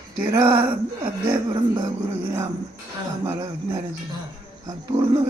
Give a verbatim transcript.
तेरा अध्यायपर्यंत गुरुजीने आम आम्हाला ज्ञानेश्वर पूर्ण